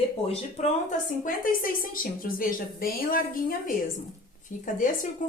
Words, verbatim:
Depois de pronta, cinquenta e seis centímetros, veja, bem larguinha mesmo. Fica de circunferência.